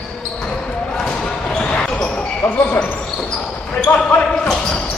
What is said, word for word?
Dobrze, dobrze.